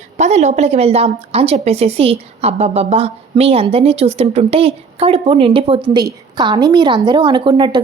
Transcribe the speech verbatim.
పద లోపలికి వెళ్దాం అని చెప్పేసేసి, అబ్బబ్బబ్బా మీ అందరినీ చూస్తుంటుంటే కడుపు నిండిపోతుంది, కానీ మీరందరూ అనుకున్నట్టుగా